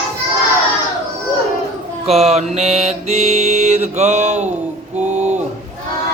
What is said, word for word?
ક ને દીર્ઘ ઊ કુ